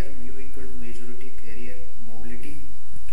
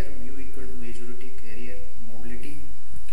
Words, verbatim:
mu equal to majority carrier mobility.